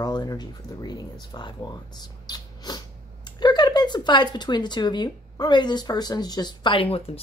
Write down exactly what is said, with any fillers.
All energy for the reading is five wands. There could have been some fights between the two of you. Or maybe this person's just fighting with themselves.